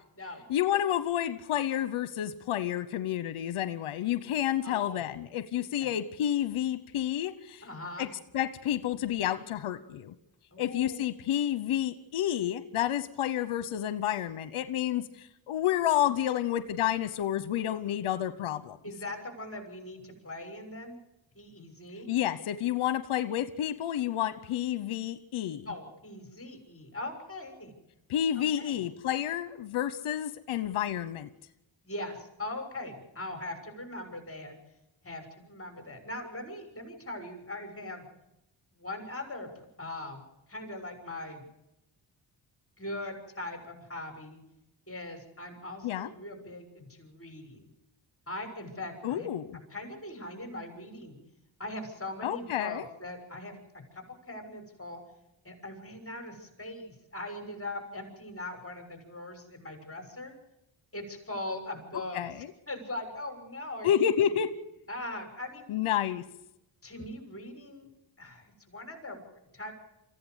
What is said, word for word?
You want to avoid player versus player communities anyway. You can tell then. If you see a PvP, uh-huh. expect people to be out to hurt you. If you see PvE, that is player versus environment. It means we're all dealing with the dinosaurs. We don't need other problems. Is that the one that we need to play in then? P E Z? Yes, if you want to play with people, you want PvE. Oh, P Z E. Okay. PvE, okay. Player versus environment. Yes, okay. I'll have to remember that. Have to remember that. Now, let me let me tell you, I have one other uh, kind of like my good type of hobby is I'm also yeah. real big into reading. I, in fact, I, I'm kind of behind in my reading. I have so many okay. books that I have a couple cabinets full, and I ran out of space. I ended up emptying out one of the drawers in my dresser. It's full of books. Okay. It's like, oh no. uh, I mean, nice. To me, reading, it's one of the type